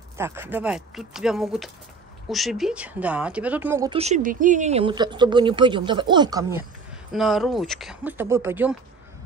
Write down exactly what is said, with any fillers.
Так, давай, тут тебя могут ушибить. Да, тебя тут могут ушибить. Не-не-не, мы с тобой не пойдем. Давай, ой, ко мне на ручке. Мы с тобой пойдем